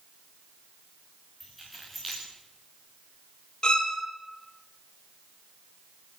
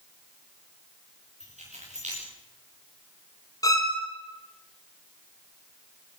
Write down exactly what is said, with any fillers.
(no speech)